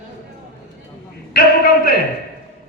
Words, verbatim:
Tempo Canté.